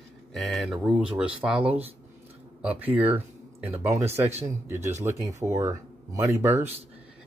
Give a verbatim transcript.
And the rules were as follows. Up here in the bonus section, you're just looking for Money Burst.